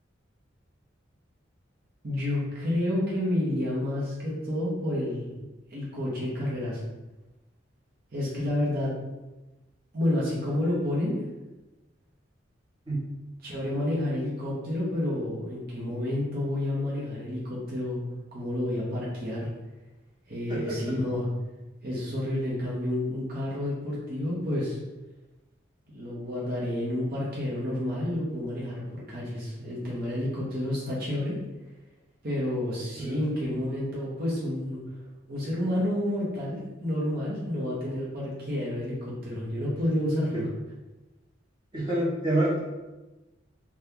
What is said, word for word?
Yo creo que me iría más que todo por el, el coche de carreras. Es que la verdad, bueno, así como lo ponen, chévere manejar helicóptero, pero ¿en qué momento voy a manejar helicóptero? ¿Cómo lo voy a parquear? Eh, sí, no, eso es horrible. En cambio, un, un carro deportivo, pues lo guardaré en un parqueadero normal y lo puedo manejar por calles. El tema del helicóptero está chévere, pero sí, ¿en qué momento? Pues un, un ser humano mortal, normal, no va a tener parqueadero de helicóptero. Yo no podría usarlo. Y, y bueno, y además,